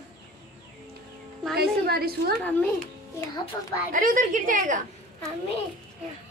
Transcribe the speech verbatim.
कैसे बारिश हुआ? मम्मी यहाँ पर बारिश। अरे उधर गिर जाएगा। मम्मी